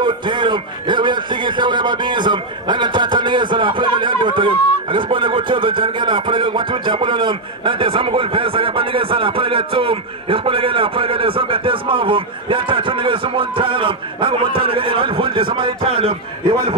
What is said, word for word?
Damn, yeah, we are singing some Lebanese, and the Tatanese, and I play the end to him. I just want to go to the Jangan, I play what to Japan, and there's some good fans, and I play that tomb. Just put again, I play the some at this marvel. Yeah, Tatanese, one time, I want to get one foot, somebody tell them. You want